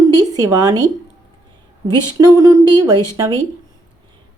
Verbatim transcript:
నుండి శివాని, విష్ణువు నుండి వైష్ణవి,